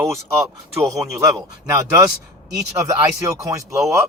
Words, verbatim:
goes up to a whole new level. Now, does each of the I C O coins blow up?